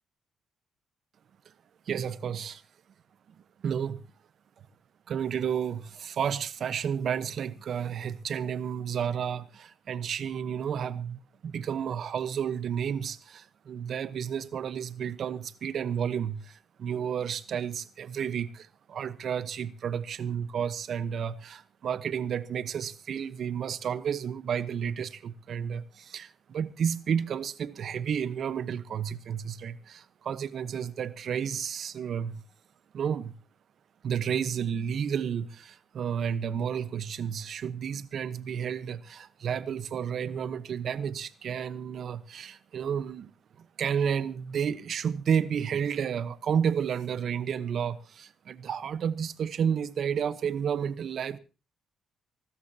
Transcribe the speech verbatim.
Yes, of course. No, coming to the fast fashion brands like uh, H and M, Zara, and Shein, you know, have become household names. Their business model is built on speed and volume, newer styles every week, ultra cheap production costs, and uh, marketing that makes us feel we must always buy the latest look. And uh, but this speed comes with heavy environmental consequences, right? Consequences that raise uh, no that raise legal uh, and uh, moral questions. Should these brands be held liable for environmental damage? Can uh, you know? Can and they should they be held uh, accountable under Indian law? At the heart of this question is the idea of environmental liability